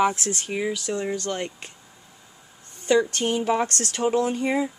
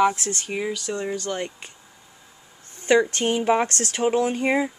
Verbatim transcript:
boxes here, so there's like thirteen boxes total in here.